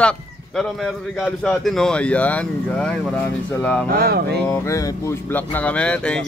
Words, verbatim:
Pero meron regalo sa atin, no? Ayan, guys. Maraming salamat. Ah, okay. Okay, may push block na kami. Thank you.